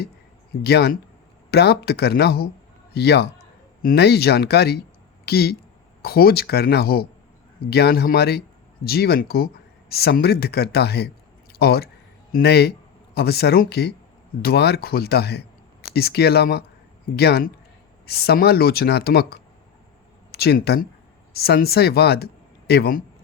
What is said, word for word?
ज्ञान प्राप्त करना हो या नई जानकारी की खोज करना हो। ज्ञान हमारे जीवन को समृद्ध करता है और नए अवसरों के द्वार खोलता है। इसके अलावा ज्ञान समालोचनात्मक चिंतन, संशयवाद एवं